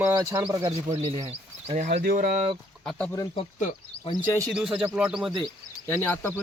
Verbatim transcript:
छान प्रकारची पडलेली आहे आणि हळदीवर आतापर्यंत फक्त पंच्याऐंशी दिवसाच्या प्लॉटमध्ये यांनी आतापर्यंत